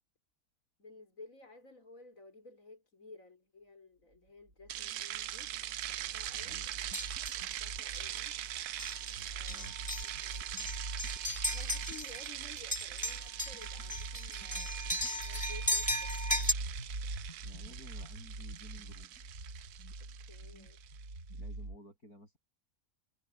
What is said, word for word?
بالنسبه لي عايزه اللي هو الدواليب اللي هي الكبيره، اللي هي اللي هي الدريسنج دي، بحبها قوي. انا بحس ان الولاد هما اللي بيبقى فارق لهم اكتر، يبقى عندهم اللي هو البوي فيس. يعني لازم يبقى عندي جيمنج روم، اوكي. لازم اوضه كده مثلا